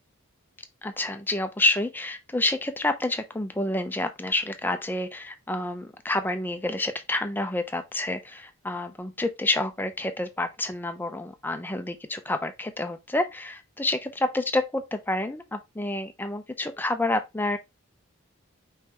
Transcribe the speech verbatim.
আচ্ছা, জি অবশ্যই। তো সেক্ষেত্রে আপনি যেরকম বললেন যে আপনি আসলে কাজে আম খাবার নিয়ে গেলে সেটা ঠান্ডা হয়ে যাচ্ছে আ এবং তৃপ্তি সহকারে খেতে পারছেন না বরং আনহেলদি কিছু খাবার খেতে হচ্ছে। তো সেক্ষেত্রে আপনি যেটা করতে পারেন, আপনি এমন কিছু খাবার আপনার